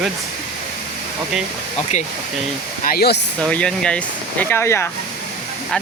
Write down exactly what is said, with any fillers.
Goods? Okay? Okay. Okay. Ayos. So yun guys. Ikaw ya.